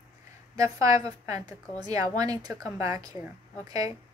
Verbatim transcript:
The Five of Pentacles. Yeah, wanting to come back here. Okay.